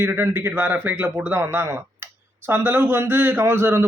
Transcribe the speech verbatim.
Return ticket வேறு ஃப்ளைட்டில் போட்டு தான் வந்தாங்களாம். ஸோ அந்தளவுக்கு வந்து கமல் சார் வந்து